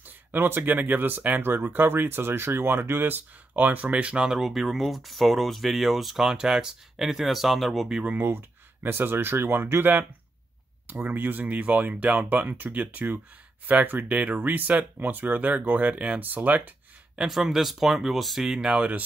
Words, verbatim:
Then once again, I give this Android recovery. It says, are you sure you want to do this? All information on there will be removed. Photos, videos, contacts, anything that's on there will be removed. And it says, are you sure you want to do that? We're going to be using the volume down button to get to factory data reset. Once we are there, go ahead and select. And from this point, we will see now it is